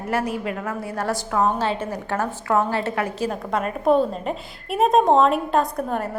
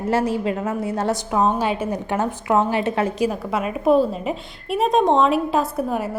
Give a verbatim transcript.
എല്ലാം നീ വിടണം, നീ നല്ല സ്ട്രോങ് ആയിട്ട് നിൽക്കണം, സ്ട്രോങ് ആയിട്ട് കളിക്കുക എന്നൊക്കെ പറഞ്ഞിട്ട് പോകുന്നുണ്ട്. ഇന്നത്തെ മോർണിംഗ് ടാസ്ക് എന്ന് പറയുന്നത്